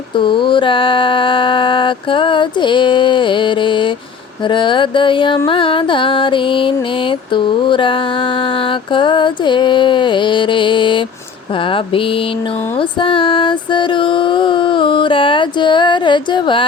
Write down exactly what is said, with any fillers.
તું રાખજે રે, હૃદયમાં ધારીને તું રાખજે રે. ભાભીનું સાસરું રાજ રજવા